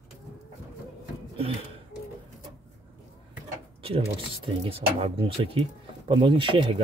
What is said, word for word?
Tira a nota estranha essa bagunça aqui pra nós enxergar.